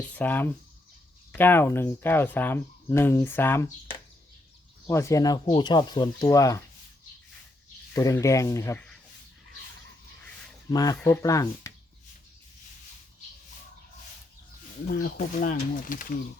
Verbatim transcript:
สามเก้าหนึ่งเก้าสามหนึ่งสามว่าเซียนอาคู่ชอบส่วนตัวตัวแดงๆนะครับมาครบล่างมาครบล่างหมดที่